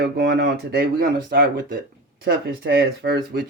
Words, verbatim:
Going on today, we're going to start with the toughest task first, which